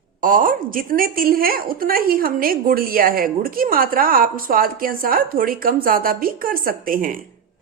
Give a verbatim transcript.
और जितने तिल हैं उतना ही हमने गुड़ लिया है। गुड़ की मात्रा आप स्वाद के अनुसार थोड़ी कम ज्यादा भी कर सकते हैं।